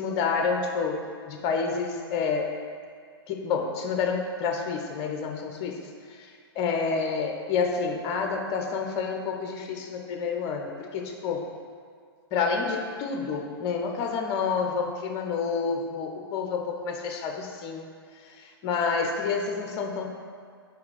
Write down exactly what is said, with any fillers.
mudaram, tipo, de países, é, que, bom, se mudaram para a Suíça, né? Eles não são suíços. É, e assim, a adaptação foi um pouco difícil no primeiro ano, porque, tipo, para além de tudo, né? Uma casa nova, um clima novo, o povo é um pouco mais fechado, sim, mas crianças não são tão